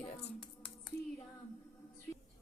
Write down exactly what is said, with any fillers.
ঠিক আছে।